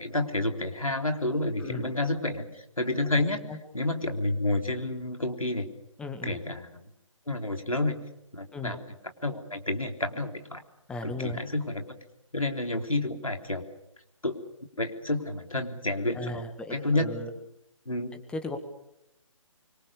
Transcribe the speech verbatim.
tập thể dục thể thao các thứ bởi vì, kiểu, Ừm. nâng cao sức khỏe. Bởi vì tớ thấy nhá, nếu mà, kiểu, mình ngồi trên công ty này, Ừm, ừm. kể cả lúc nào ngồi trên lớp ấy, mà lúc nào Ừm. cũng phải cắm đầu vào máy tính này, cắm đầu vào điện thoại, À, cực đúng kỳ rồi. hại sức khỏe luôn. Cho nên là nhiều khi tớ cũng phải, kiểu, tự vệ sức khỏe bản thân, rèn luyện cho À, vậy cách tốt nhất. ờ, Ừm. thế thế thì có